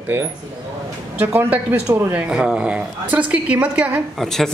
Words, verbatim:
जो कॉन्टैक्ट भी स्टोर हो जाएंगे। हाँ हाँ सर, इसकी कीमत क्या है? अच्छा